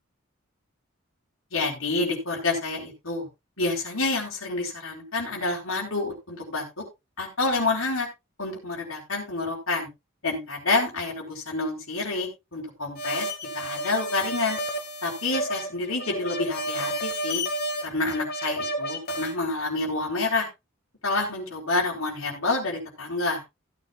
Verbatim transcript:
Jadi di keluarga saya itu biasanya yang sering disarankan adalah madu untuk batuk atau lemon hangat untuk meredakan tenggorokan. Dan kadang air rebusan daun sirih untuk kompres jika ada luka ringan. Tapi saya sendiri jadi lebih hati-hati sih karena anak saya itu pernah mengalami ruam merah setelah mencoba ramuan herbal dari tetangga.